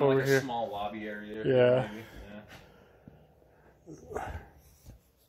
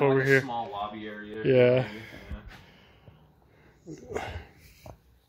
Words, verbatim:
over like a here. Small lobby area. Yeah. yeah.